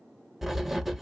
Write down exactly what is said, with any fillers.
(no speech)